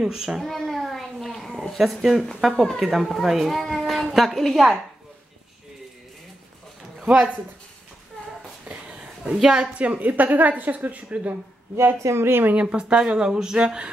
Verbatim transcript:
Илюша. Сейчас я тебе по попке дам по твоей. Так, Илья. Хватит. Я тем... И так, играть, я сейчас ключи приду. Я тем временем поставила уже...